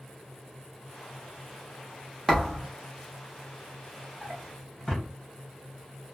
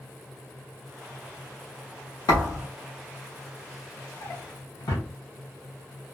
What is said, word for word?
(no speech)